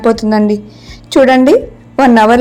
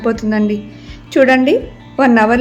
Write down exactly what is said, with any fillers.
పోతుందండి. చూడండి one hour